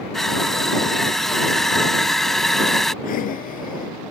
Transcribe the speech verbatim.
(no speech)